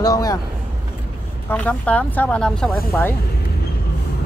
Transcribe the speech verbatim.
Alo nha, không tám tám sáu ba năm sáu bảy không bảy.